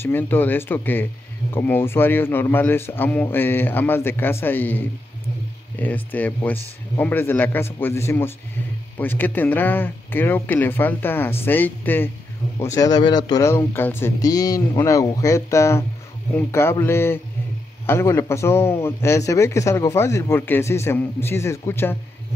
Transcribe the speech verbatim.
De esto que como usuarios normales, amo, eh, amas de casa y este pues hombres de la casa, pues decimos, pues ¿qué tendrá? Creo que le falta aceite, o sea, de haber atorado un calcetín, una agujeta, un cable, algo le pasó. Eh, se ve que es algo fácil porque sí se, sí se escucha